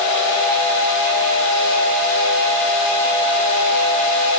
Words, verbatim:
(no speech)